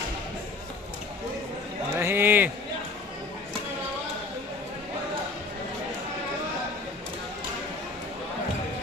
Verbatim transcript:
नहीं